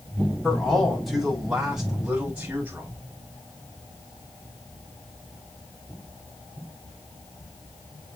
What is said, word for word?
her all to the last little teardrop.